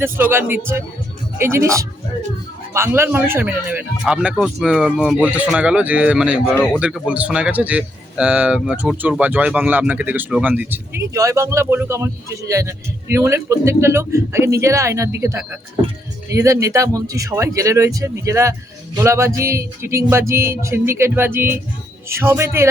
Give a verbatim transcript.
Slogan দিচ্ছে, এই জিনিস বাংলার মানুষ আর মেনে নেবে না। আপনাকেও বলতে শোনা গেল যে মানে ওদেরকে বলতে শোনা গেছে যে চোর চোর বা জয় বাংলা আপনাকে দেখে স্লোগান দিচ্ছে। এই জয় বাংলা বলুক, আমার কিছু এসে যায় না। তৃণমূলের প্রত্যেকটা লোক আগে নিজেরা আয়নার দিকে তাকাক। নিজেদের নেতা মন্ত্রী সবাই জেলে রয়েছে, নিজেরা দোলাবাজি, চিটিংবাজি, সিন্ডিকেটবাজি সবেতে